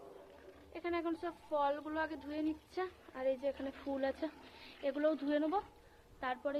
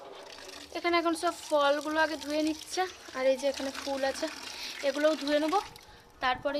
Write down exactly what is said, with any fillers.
এখানে এখন সব ফলগুলো আগে ধুয়ে নিচ্ছে, আর এই যে এখানে ফুল আছে, এগুলোও ধুয়ে নেবো। তারপরে